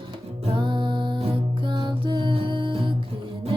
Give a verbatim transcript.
Bak kaldık